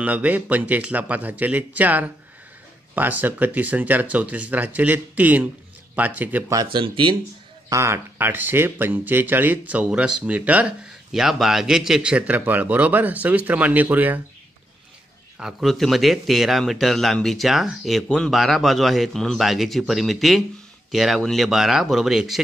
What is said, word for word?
नव्वे, पंच्याऐंशीला पाच हाचेले चार, पाच सक तीस आणि चार चौतीस हाचेले तीन, पाच एके पाच आणि तीन आठ, आठशे पंचेचाळीस चौरस मीटर या बागेचे क्षेत्रफळ. बरोबर. सविस्तर मांडणी करूया. आकृतीमध्ये तेरा मीटर लांबीच्या एकूण बारा बाजू आहेत म्हणून बागेची परिमिती तेरा गुणिले बारा बरोबर एकशे